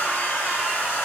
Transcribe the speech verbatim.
(no speech)